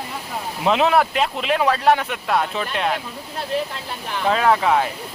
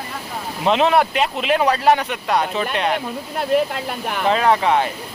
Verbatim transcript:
म्हणूनच त्या कुर्लेन वाढला नसता छोट्या. कळला काय?